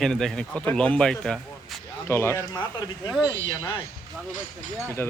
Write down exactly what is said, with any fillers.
এখানে দেখেন কত লম্বা একটা ট্রলার, এটা